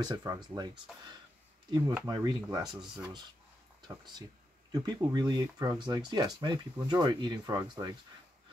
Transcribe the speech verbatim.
I said frog's legs. Even with my reading glasses, it was tough to see. Do people really eat frog's legs? Yes, many people enjoy eating frog's legs.